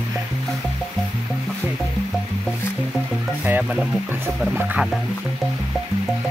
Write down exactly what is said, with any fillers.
Oke, saya menemukan sumber makanan.